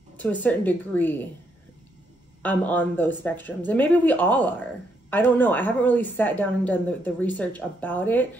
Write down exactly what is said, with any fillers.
to a certain degree, I'm on those spectrums. And maybe we all are. I don't know. I haven't really sat down and done the, the research about it.